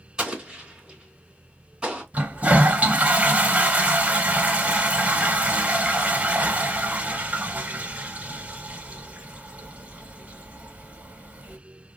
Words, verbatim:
(no speech)